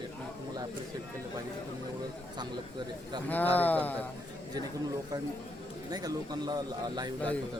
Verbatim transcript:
तुम्हाला अप्रिशिएट केलं पाहिजे की तुम्ही एवढं चांगलं कार्य करतात जेणेकरून लोकांना नाही का लोकांना लाईव्ह दाखवतात.